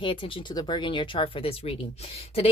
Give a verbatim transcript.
pay attention to the Virgo in your chart for this reading. Today